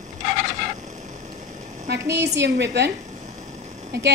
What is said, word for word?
Magnesium ribbon.